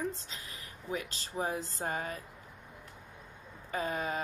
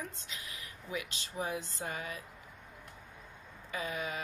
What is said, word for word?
which was uh, uh,